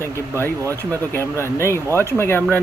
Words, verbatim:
कि भाई वॉच में तो कैमरा नहीं, वॉच में कैमरा